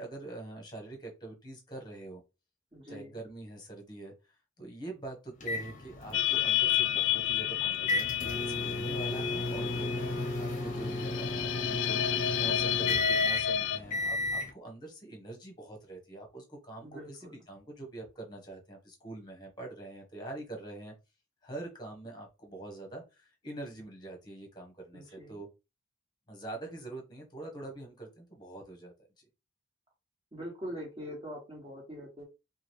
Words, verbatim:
अगर अ, शारीरिक एक्टिविटीज़ कर रहे हो, चाहे जी। गर्मी है, सर्दी है, तो ये बात तो तय है कि आपको अंदर से बहुत ही ज़्यादा कॉन्फिडेंट फ़ील होने वाला है और आपको जो है अ, जो मौसम बदलते मौसम हैं, आप आपको अंदर से एनर्जी बहुत रहती है। आप उसको काम को किसी भी बिल्कुल। काम को जो भी आप करना चाहते हैं, आप स्कूल में हैं, पढ़ रहे हैं, तैयारी कर रहे हैं, हर काम में आपको बहुत ज़्यादा एनर्जी मिल जाती है ये काम करने से। जी। तो ज़्यादा की ज़रूरत नहीं है, थोड़ा-थोड़ा भी हम करते हैं तो बहुत हो जाता है। जी। बिल्कुल, देखिए ये तो आपने बहुत ही वैसे